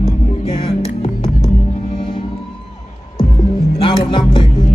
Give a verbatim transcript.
We got out of nothing.